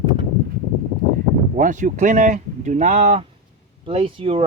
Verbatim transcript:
Once you clean it, do not place your